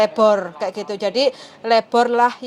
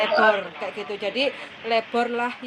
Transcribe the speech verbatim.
lebor kayak gitu. Jadi lebor lah